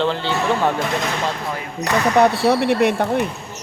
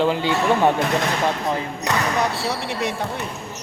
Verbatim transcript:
dalawang libo lang, maganda na sapatos. Oh, yung sa sapatos yun, binibenta ko eh.